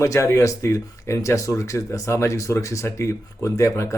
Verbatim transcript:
कर्मचारी असतील यांच्या सुरक्षित सामाजिक सुरक्षेसाठी कोणत्याही प्रकार